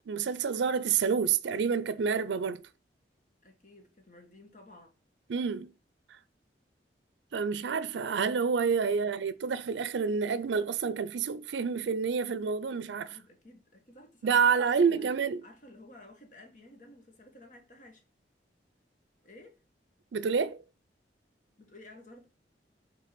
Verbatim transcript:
مسلسل زهرة الثالوث تقريبا كانت مهربة برضو. اكيد كانت ماردين طبعا. امم فمش عارفة هل هو هي- هي- هيتضح في الآخر إن أجمل أصلا كان في سوء فهم في النية في الموضوع، مش عارفة. اكيد اكيد اكيد زهرة ده الثالوث على اصلا من علم ال... كمان. عارفه اللي هو واخد قلبي يعني، ده من المسلسلات اللي انا عدتها عشان ايه. بتقول إيه؟ بتقولي إيه على زهرة